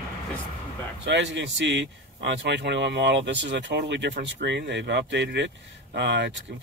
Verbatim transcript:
So as you can see on twenty twenty-one model, this is a totally different screen. They've updated it. Uh, it's